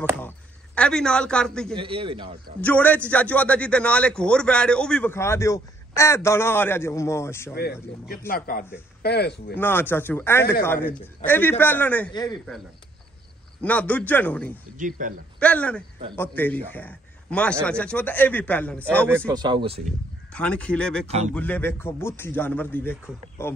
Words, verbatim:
ਵਿਖਾ ਇਹ ਵੀ ਨਾਲ ਕਰ ਦਈਏ ਇਹ ਵੀ ਨਾਲ ਕਰ ਜੋੜੇ ਚ ਚਾਚੂ ਆਦਾ ਜੀ ਦੇ ਨਾਲ ਇੱਕ ਹੋਰ ਵੈੜ ਉਹ ਵੀ ਵਿਖਾ ਦਿਓ ਇਹ ਦਾਣਾ ਆ ਰਿਹਾ ਜੀ ਮਾਸ਼ਾਅੱਲਾ ਜੀ ਕਿੰਨਾ ਕੱਦ ਦੇ ਪਹਿਲੇ ਸੂਏ ਨਾ ਚਾਚੂ ਐਂਡ ਕਰ ਇਹ ਵੀ ਪਹਿਲਣ ਹੈ ਇਹ ਵੀ ਪਹਿਲਣ ਨਾ ਦੂਜਣ ਹੋਣੀ ਜੀ ਪਹਿਲਣ ਪਹਿਲਣ ਉਹ ਤੇਰੀ ਹੈ ਮਾਸ਼ਾਅੱਲਾ ਚਾਚੂ ਦਾ ਇਹ ਵੀ ਪਹਿਲਣ ਸਾਊ ਸੀ ਸਾਊ ਸੀ ਥਣ ਖਿਲੇ ਵੇਖੋ ਗੁੱਲੇ ਵੇਖੋ ਬੂਥੀ ਜਾਨਵਰ ਦੀ ਵੇਖੋ